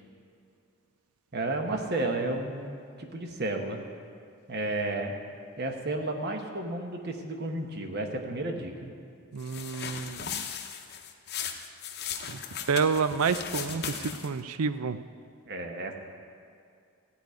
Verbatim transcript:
Ela é uma célula, é um tipo de célula. É, é a célula mais comum do tecido conjuntivo. Essa é a primeira dica. Hum, célula mais comum do tecido conjuntivo. É.